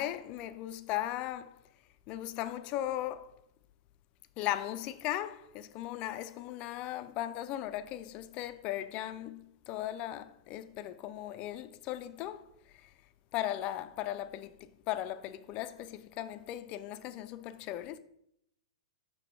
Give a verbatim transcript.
Me gusta, me gusta mucho la música, es como una, es como una banda sonora que hizo este Pearl Jam, toda la, es, pero como él solito, para la, para la, peli, para la película específicamente, y tiene unas canciones súper chéveres.